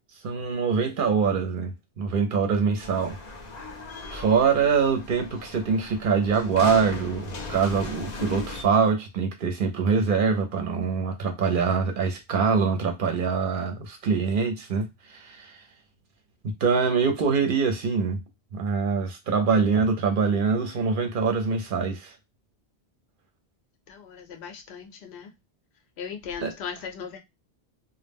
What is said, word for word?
São noventa horas, né? Noventa horas mensal. Fora o tempo que você tem que ficar de aguardo, caso o piloto falte, tem que ter sempre um reserva para não atrapalhar a escala, não atrapalhar os clientes, né? Então é meio correria assim, né? Mas trabalhando, trabalhando, são noventa horas mensais. Noventa horas é bastante, né? Eu entendo. Então essas noventa